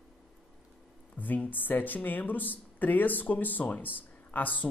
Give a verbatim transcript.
vinte e sete membros, três comissões. Assunto